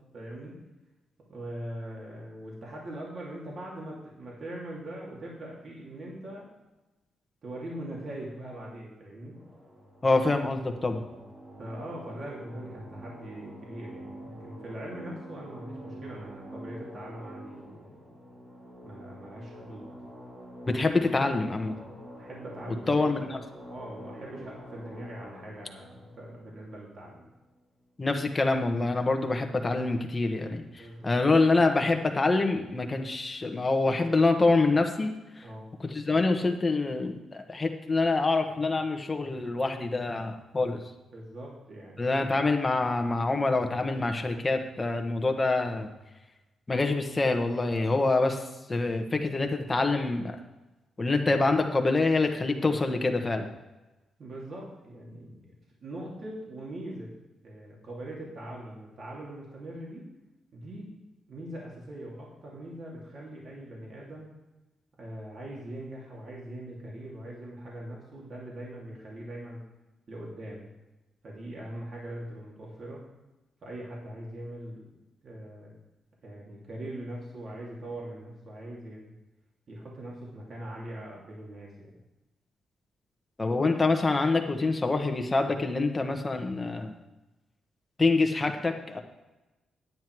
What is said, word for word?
فاهمني؟ و- والتحدي الاكبر ان انت بعد ما ت- ما تعمل ده وتبدا فيه ان انت توريهم النتائج بقى بعدين، فاهمني؟ اه فاهم قصدك طبعا. فاه فده بالنسبه لي كان تحدي كبير يعني. لكن في العلم نفسه انا ما عنديش مشكله، انا قابليه التعلم عندي ما ملهاش حدود. بتحب تتعلم عامة بحب اتعلم وتطور من جدا. نفسك. اه ما بحبش اقفل دماغي على حاجه ف- بالنسبه للتعلم. نفس الكلام والله، انا برضو بحب اتعلم كتير يعني. انا لولا ان انا بحب اتعلم ما كانش، او احب ان انا اطور من نفسي، اه. ما كنتش زماني وصلت ل- حته ان انا اعرف ان انا اعمل شغل لوحدي ده خالص. بالظبط ان يعني. انا اتعامل مع مع عملاء واتعامل مع شركات، الموضوع ده ما جاش بالسهل والله. هو بس فكره ان انت تتعلم وان انت يبقى عندك قابليه هي اللي تخليك توصل لكده فعلا. بالظبط يعني نقطة وميزة آه، قابلية التعلم والتعلم المستمر دي دي ميزة أساسية وأكتر ميزة بتخلي أي بني آدم آه، عايز ينجح وعايز يبني كارير وعايز يعمل حاجة لنفسه، ده اللي دايما بيخليه دايما لقدام. فدي أهم حاجة لازم تبقى متوفرة في أي حد عايز يعمل آه، يعني كارير لنفسه، عايز يطور من نفسه، عايز ي- يحط نفسه في مكانة عالية بين الناس يعني. طب هو انت مثلا عندك روتين صباحي بيساعدك ان انت مثلا تنجز حاجتك؟